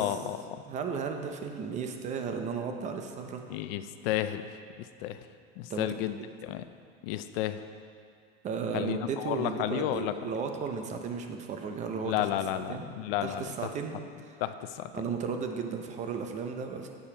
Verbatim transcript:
هل هل ده فيلم يستاهل ان انا اقضي عليه السهرة؟ ي- يستاهل يستاهل انت يستاهل مت... جدا كمان، يستاهل. آه خليني انا مدته اقول لك عليه واقول لك. لو اطول من ساعتين مش متفرج، هل هو لا تحت لا لا لا الساعتين؟ لا تحت لا تحت الساعتين؟ تحت تحت الساعتين. انا متردد جدا في حوار الافلام ده بس